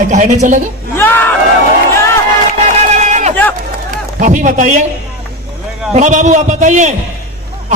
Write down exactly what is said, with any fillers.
काहे नहीं चलेगा? काफी बताइए, बड़ा बाबू आप बताइए।